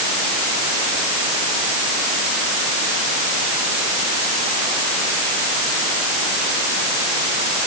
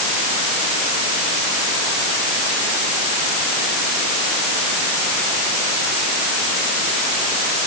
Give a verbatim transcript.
(no speech)